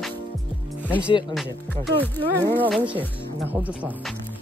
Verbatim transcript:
امشي امشي امشي. لا لا امشي، انا هاخد الفرع.